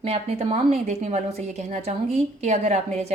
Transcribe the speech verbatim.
मैं अपने तमाम नए देखने वालों से ये कहना चाहूँगी कि अगर आप मेरे